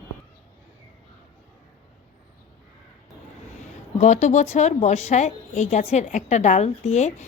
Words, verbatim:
গত বছর বর্ষায় এই গাছের একটা ডাল দিয়ে